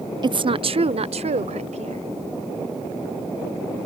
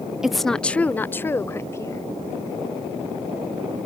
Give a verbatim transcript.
It's not true, not true, cried Peter.